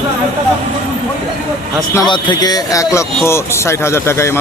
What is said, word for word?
হাসনাবাদ থেকে এক লক্ষ ষাট হাজার টাকায়